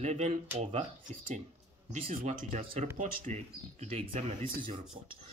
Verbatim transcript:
eleven over fifteen. This is what you just report to, to the examiner. This is your report.